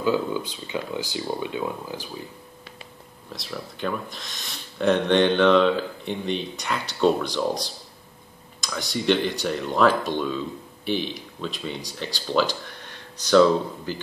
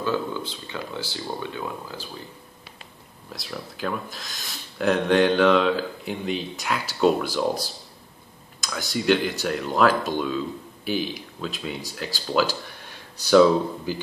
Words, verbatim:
Whoops, we can't really see what we're doing as we mess around with the camera. And then uh, in the tactical results, I see that it's a light blue E, which means exploit. So because